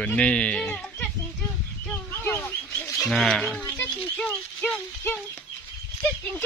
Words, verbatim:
Nih. Nah.